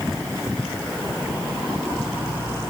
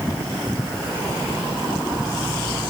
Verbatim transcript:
(no speech)